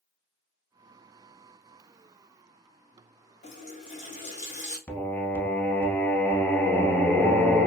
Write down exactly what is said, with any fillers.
(no speech)